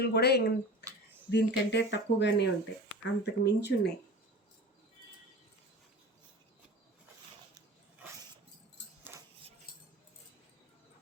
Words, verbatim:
కూడా దీనికంటే తక్కువగానే ఉంటాయి, అంతకు మించి ఉన్నాయి.